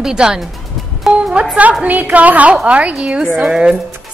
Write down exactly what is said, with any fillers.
be done. Oh, what's up, Nico? How are you? Good. So